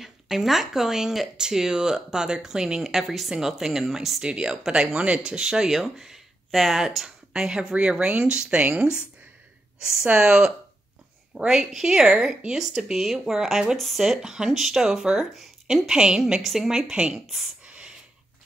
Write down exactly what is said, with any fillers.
I'm not going to bother cleaning every single thing in my studio, but I wanted to show you that I have rearranged things. So right here used to be where I would sit hunched over in pain, mixing my paints.